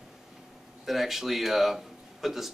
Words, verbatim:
that actually uh, put this